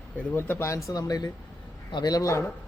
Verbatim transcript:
അപ്പോൾ ഇതുപോലത്തെ പ്ലാൻസ് നമ്മുടെ കയ്യിൽ അവൈലബിൾ ആണ്.